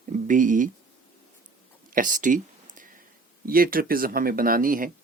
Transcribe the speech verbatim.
B E S T. ये ट्रिपिज्म हमें बनानी है